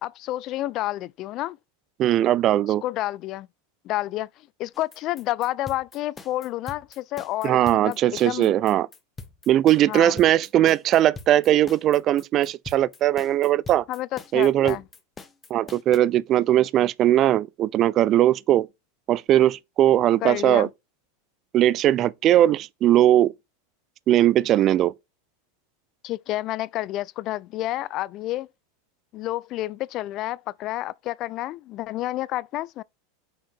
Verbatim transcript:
अब सोच रही हूँ डाल देती हूँ ना। हम्म अब डाल दो। इसको डाल दिया डाल दिया इसको अच्छे से दबा दबा के फोल्ड लूँ ना अच्छे से, और हाँ मतलब अच्छे से एकदम। से हाँ बिल्कुल, जितना हाँ स्मैश तुम्हें अच्छा लगता है, कईयों को थोड़ा कम स्मैश अच्छा लगता है बैंगन का भरता, हमें तो अच्छा कईयों को थोड़ा। लगता है। हाँ तो फिर जितना तुम्हें स्मैश करना है उतना कर लो उसको, और फिर उसको हल्का कर सा लिया। प्लेट से ढक के और लो फ्लेम पे चलने दो। ठीक है मैंने कर दिया, इसको ढक दिया है। अब ये लो फ्लेम पे चल रहा है, पक रहा है। अब क्या करना है, धनिया वनिया काटना है इसमें।